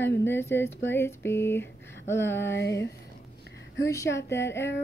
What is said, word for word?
And this is place be alive. Who shot that arrow?